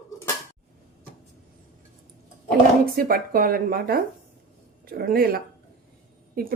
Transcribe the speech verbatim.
ఇలా మిక్సీ పట్టుకోవాలన్నమాట. చూడండి ఇలా. ఇప్పుడు